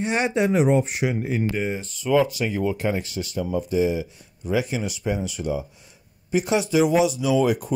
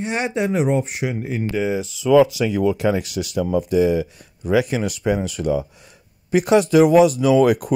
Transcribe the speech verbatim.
We had an eruption in the Svartsengi volcanic system of the Reykjanes Peninsula because there was no equipment.